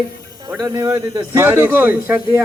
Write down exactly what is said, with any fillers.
ওটা নেওয়াই দিতে সিও তো কই